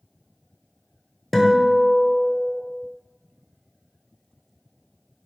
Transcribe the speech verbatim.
(no speech)